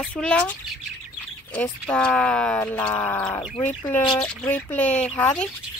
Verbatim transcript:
cápsula. Esta la Ripple, Ripple Haddock.